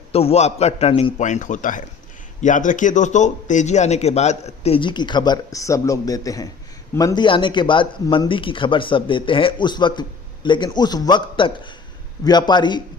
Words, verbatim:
तो वो आपका टर्निंग पॉइंट होता है। याद रखिए दोस्तों, तेजी आने के बाद तेजी की खबर सब लोग देते हैं, मंदी आने के बाद मंदी की खबर सब देते हैं उस वक्त, लेकिन उस वक्त तक व्यापारी